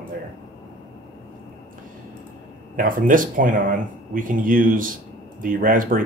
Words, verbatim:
there. Now from this point on, we can use the Raspberry